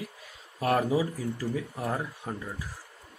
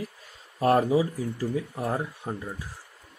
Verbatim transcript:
R node into में R one hundred.